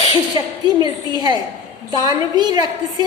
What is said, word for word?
शक्ति मिलती है। दानवी रक्त से